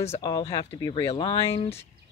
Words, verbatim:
Those all have to be realigned.